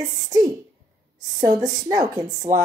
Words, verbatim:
is steep, so the snow can slide